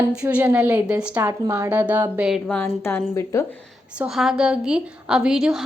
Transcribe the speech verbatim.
ಕನ್ಫ್ಯೂಷನಲ್ಲೇ ಇದೆ ಸ್ಟಾರ್ಟ್ ಮಾಡೋದಾ ಬೇಡವಾ ಅಂತ ಅಂದ್ಬಿಟ್ಟು. ಸೊ ಹಾಗಾಗಿ ಆ ವಿಡಿಯೋ